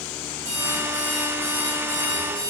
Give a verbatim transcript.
(no speech)